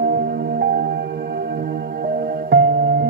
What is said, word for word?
(no speech)